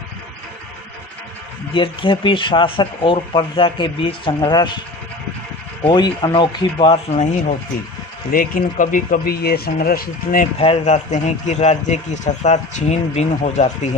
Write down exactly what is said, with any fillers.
यद्यपि शासक और प्रजा के बीच संघर्ष कोई अनोखी बात नहीं होती, लेकिन कभी कभी ये संघर्ष इतने फैल जाते हैं कि राज्य की सत्ता छीन भिन्न हो जाती है।